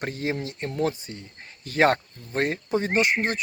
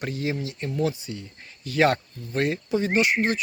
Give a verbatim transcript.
приємні емоції, як ви по відношенню до